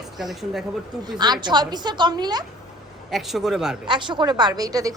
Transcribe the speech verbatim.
Collection দেখাবো two piece আর ছয় পিসের কম নিলে একশো করে বাড়বে একশো করে বাড়বে। এটা